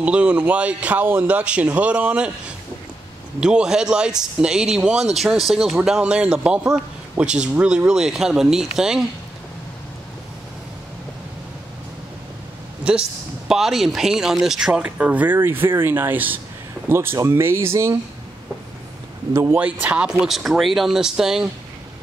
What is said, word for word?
Blue and white cowl induction hood on it, dual headlights. In the eighty-one, the turn signals were down there in the bumper, which is really, really a kind of a neat thing. This body and paint on this truck are very, very nice. Looks amazing. The white top looks great on this thing.